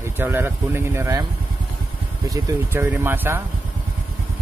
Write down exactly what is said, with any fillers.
Hijau leret kuning ini rem, di situ hijau ini massa.